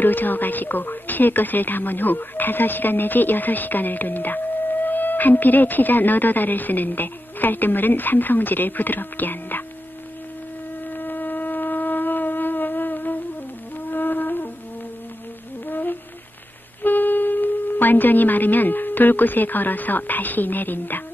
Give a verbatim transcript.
로 저어가지고 쉴 것을 담은 후 다섯 시간 내지 여섯 시간을 둔다. 한 필에 치자 너더 달을 쓰는데 쌀뜨물은 삼성지를 부드럽게 한다. 완전히 마르면 돌굿에 걸어서 다시 내린다.